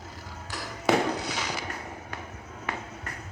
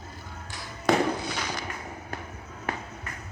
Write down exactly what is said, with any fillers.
(no speech)